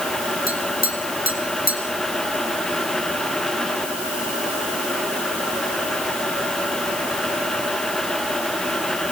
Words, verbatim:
(no speech)